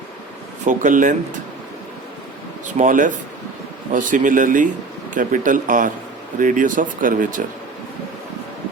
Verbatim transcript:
focal length small f, or similarly capital R, radius of curvature.